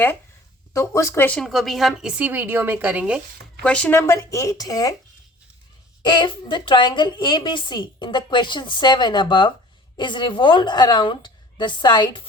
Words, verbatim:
है, तो उस क्वेश्चन को भी हम इसी वीडियो में करेंगे। क्वेश्चन नंबर एट है, if the triangle A B C in the question seven above is revolved around the side